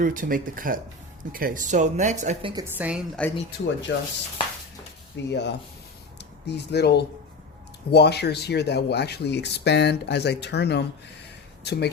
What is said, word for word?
to make the cut. Okay, so next I think it's saying I need to adjust the uh, these little washers here that will actually expand as I turn them to make